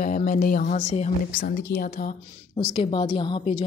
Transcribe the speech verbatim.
मैंने यहाँ से हमने पसंद किया था। उसके बाद यहाँ पे जो